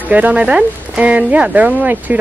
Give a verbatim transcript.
good on my bed, and yeah, they're only like two dollars.